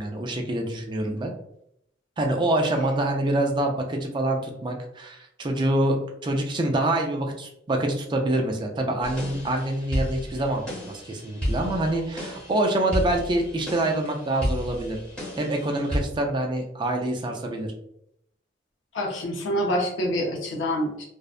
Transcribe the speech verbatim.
Yani o şekilde düşünüyorum ben. Hani o aşamada hani biraz daha bakıcı falan tutmak çocuğu çocuk için daha iyi bir bakıcı, bakıcı tutabilir mesela. Tabii annenin annenin yerini hiçbir zaman tutmaz kesinlikle ama hani o aşamada belki işten ayrılmak daha zor olabilir. Hem ekonomik açıdan da hani aileyi sarsabilir. Bak şimdi sana başka bir açıdan